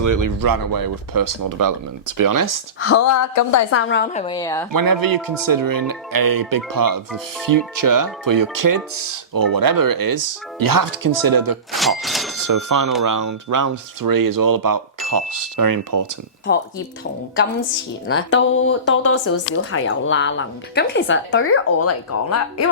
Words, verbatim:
absolutely ran away with personal development, to be honest. 好啊，咁第三 round 係乜嘢啊？ Whenever you're considering a big part of the future for your kids or whatever it is, you have to consider the cost. So final round, round three is all about cost. Very important. 學業同金錢咧，都多多少少係有拉楞。咁其實對於我嚟講咧，因為